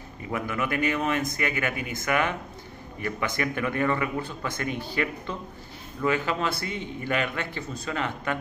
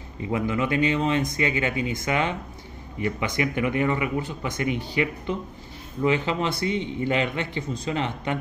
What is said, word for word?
Y cuando no tenemos encía queratinizada y el paciente no tiene los recursos para hacer injerto, lo dejamos así y la verdad es que funciona bastante